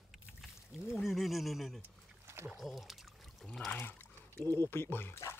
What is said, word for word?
Ô, nè nè nè nè nè. Bác Hồ, tụi này. Ô, bị bầy.